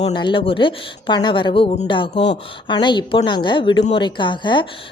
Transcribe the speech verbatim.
நல்ல ஒரு பண வரவு உண்டாகும். ஆனால் இப்போ நாங்கள் விடுமுறைக்காக